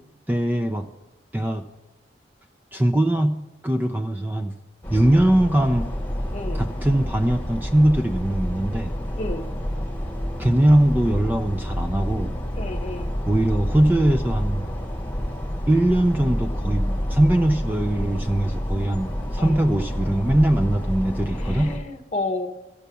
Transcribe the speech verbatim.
그때 막 내가 중고등학교를 가면서 한 육 년간 응. 같은 반이었던 친구들이 몇 명 있는데 응. 걔네랑도 연락은 잘 안 하고 응, 응. 오히려 호주에서 한 일 년 정도 거의 삼백육십오 일 중에서 거의 한 삼백오십 일은 맨날 만나던 애들이 있거든? 어.